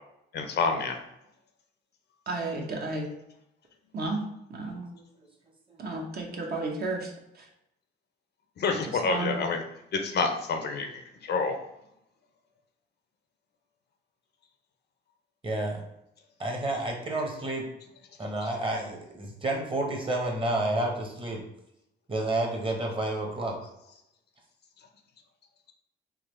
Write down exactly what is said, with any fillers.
insomnia. I, I, well, no, I don't think your body cares. Well, yeah, I mean, it's not something you can control. Yeah, I ha- I cannot sleep, and I, I it's ten forty-seven now. I have to sleep because I have to get up five o'clock.